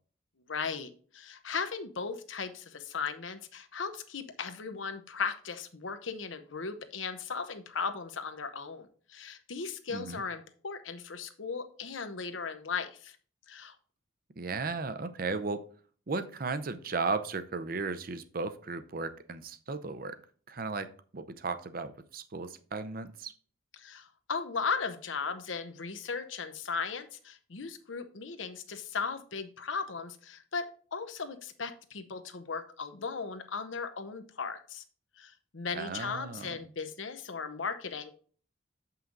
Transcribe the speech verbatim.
Right. Having both types of assignments helps keep everyone practice working in a group and solving problems on their own. These skills Hmm. are important for school and later in life. Yeah, okay. Well, what kinds of jobs or careers use both group work and solo work? Kind of like what we talked about with school assignments. A lot of jobs in research and science use group meetings to solve big problems, but also expect people to work alone on their own parts. Many jobs Oh, in business or marketing